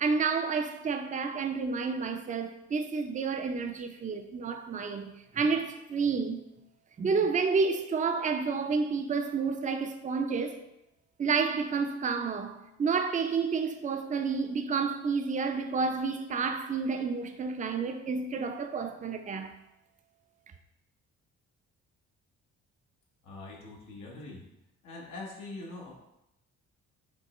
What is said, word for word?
And now I step back and remind myself this is their energy field, not mine. And it's freeing. You know, when we stop absorbing people's moods like sponges, life becomes calmer. Not taking things personally becomes easier because we start seeing the emotional climate instead of the personal attack. I totally agree. And as we, you know,